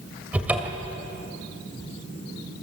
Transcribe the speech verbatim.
(no speech)